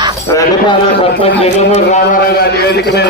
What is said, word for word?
రెడ్డిపాలెం సర్పంచ్ జగన్మోహన్ రామారావు గారి వేదిక మీద